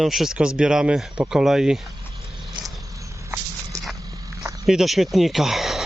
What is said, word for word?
Wszystko zbieramy po kolei i do śmietnika.